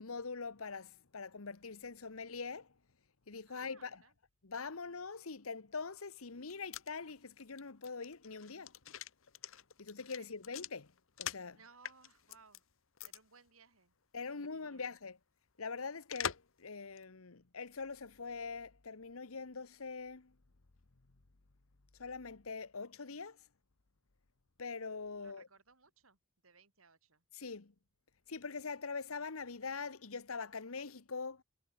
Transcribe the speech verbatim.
módulo para, para convertirse en sommelier y dijo, ay, va- vámonos y te, entonces y mira y tal. Y dije, es que yo no me puedo ir ni un día. Y tú te quieres ir veinte. O sea, No, wow. Era un buen viaje. era un muy buen viaje. La verdad es que eh, él solo se fue, terminó yéndose solamente ocho días, Lo pero recuerdo mucho, de veinte a ocho. sí, sí, porque se atravesaba Navidad y yo estaba acá en México